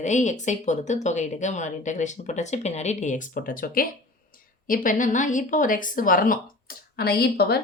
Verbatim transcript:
எக்ஸை பொறுத்து தொகையிடுக. முன்னாடி இன்டகிரேஷன் போட்டாச்சு, பின்னாடி டிஎக்ஸ் போட்டாச்சு. ஓகே, இப்போ என்னென்னா இ பவர் எக்ஸ் வரணும், ஆனால் இ பவர்